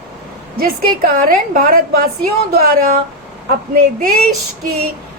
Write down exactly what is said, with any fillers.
जिसके कारण भारतवासियों द्वारा अपने देश की